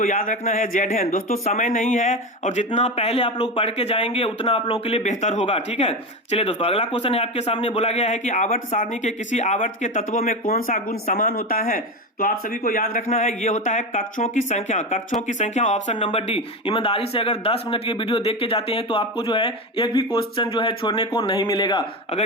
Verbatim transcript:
तो याद रखना है जेड एन। दोस्तों समय नहीं है और जितना पहले आप लोग पढ़ के जाएंगे उतना आप लोगों के लिए बेहतर होगा, ठीक है। चलिए दोस्तों अगला क्वेश्चन है आपके सामने, बोला गया है कि आवर्त सारणी के किसी आवर्त के तत्वों में कौन सा गुण समान होता है। तो आप सभी को याद रखना है ये होता है कक्षों की संख्या। कक्षों की संख्या ऑप्शन नंबर डी। ईमानदारी से अगर दस मिनट के वीडियो देख के जाते हैं तो आपको जो है एक भी क्वेश्चन जो है छोड़ने को नहीं मिलेगा। अगर